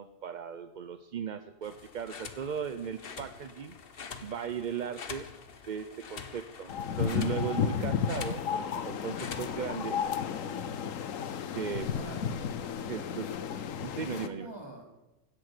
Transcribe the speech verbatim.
para golosinas se puede aplicar, o sea, todo en el packaging va a ir el arte de este concepto. Entonces luego es muy cansado, el concepto es grande, que, que, que dime, dime, dime.